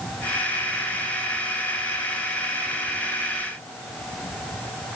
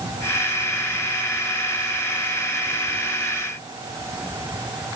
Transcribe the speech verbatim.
(no speech)